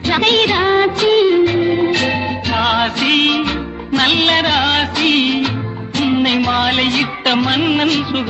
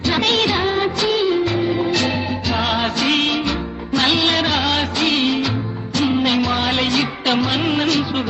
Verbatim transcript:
ராசி நல்ல ராசி உன்னை மாலையிட்ட மன்னன் சுக